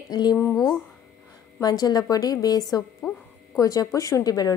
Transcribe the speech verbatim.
ಲಿಂಬು, ಮಂಚದ ಪೊಡಿ, ಬೇಸೊಪ್ಪು, ಕೊಜಪ್ಪು, ಶುಂಠಿ ಬೆಳ್ಳುಳ್ಳಿ